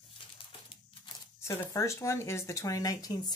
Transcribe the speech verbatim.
So the first one is the twenty nineteen